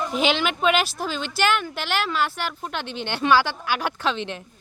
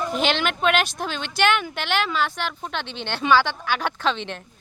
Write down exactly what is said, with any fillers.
Helmet পরে আসতে হবে বুঝছেন, তাহলে মাছ আর ফুটা দিবি না, মাথা আঘাত খাবি না।